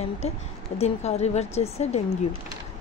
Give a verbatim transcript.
అంటే దీనికి రివర్స్ చేస్తే డెంగ్యూ.